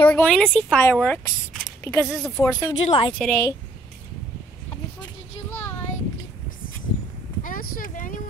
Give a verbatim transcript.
So we're going to see fireworks because it's the fourth of July today. Happy fourth of July, peeps. I'm not sure if anyone